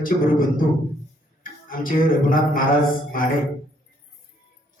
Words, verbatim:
गुरुबंधू आमचे रघुनाथ महाराज माने